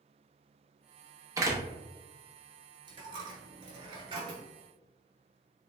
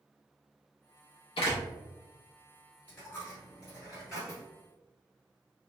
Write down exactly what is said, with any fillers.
(no speech)